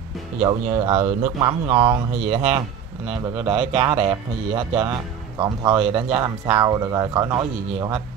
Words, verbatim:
ví dụ như ở ờ, nước mắm ngon hay gì đó ha, anh em đừng có để cá đẹp hay gì hết trơn á. Còn thôi đánh giá năm sao được rồi, khỏi nói gì nhiều hết.